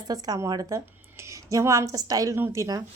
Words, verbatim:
जास्तच काम वाढतं. जेव्हा आमचं स्टाईल नव्हती ना